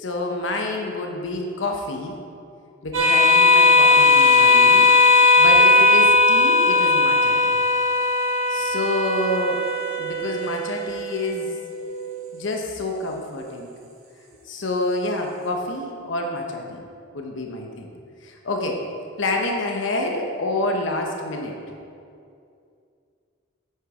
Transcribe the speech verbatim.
So mine would be coffee because I need my coffee in the morning. But if it is tea, it is matcha tea. So because matcha tea is just so comforting. So yeah, coffee or matcha tea would be my thing. Okay, planning ahead or last minute?